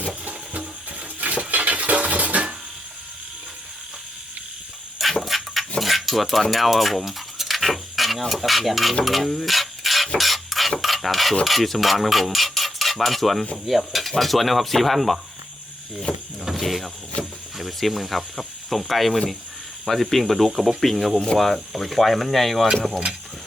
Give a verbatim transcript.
ถั่วตอนเงาครับผมตอนเงากับแกงตามสูตรที่สมอนครับผมบ้านสวนบ้านสวนนะครับสี่พันบ่โอเคครับผมเดี๋ยวไปซิมกันครับกับต้มไก่มื้อนี้มาที่ปิ้งปลาดุกกับบ่ปิ้งครับผมเพราะว่าเอาไปปล่อยมันใหญ่ก่อนครับผม